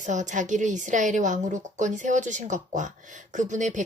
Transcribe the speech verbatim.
그래서 자기를 이스라엘의 왕으로 굳건히 세워주신 것과 그분의